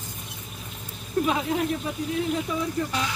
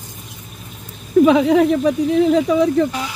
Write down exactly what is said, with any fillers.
भाग रहा के पति ने लता और क्यों